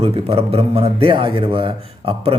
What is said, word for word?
rupee ಪರಬ್ರಹ್ಮನದ್ದೇ ಆಗಿರುವ ಅಪ್ರ